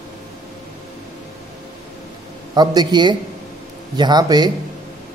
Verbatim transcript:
अब देखिए यहाँ पे